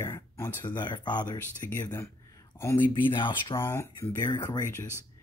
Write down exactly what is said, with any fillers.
unto their fathers to give them. Only be thou strong and very courageous,